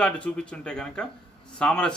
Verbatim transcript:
card చూపించుంటే కనుక సామరస్యం